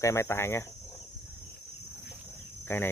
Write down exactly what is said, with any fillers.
cây mai tài nha. Cây này